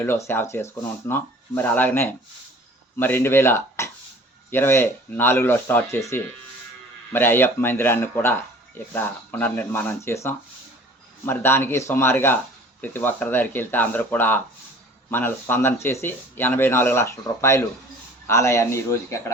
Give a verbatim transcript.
లో సేవ చేసుకుని ఉంటున్నాం. మరి అలాగనే మరి రెండు వేల ఇరవై నాలుగులో స్టార్ట్ చేసి మరి అయ్యప్ప మందిరాన్ని కూడా ఇక్కడ పునర్నిర్మాణం చేసాం. మరి దానికి సుమారుగా ప్రతి ఒక్కరి దగ్గరికి వెళ్తే అందరూ కూడా మనల్ని స్పందన చేసి ఎనభై నాలుగు లక్షల రూపాయలు ఆలయాన్ని ఈ రోజుకి అక్కడ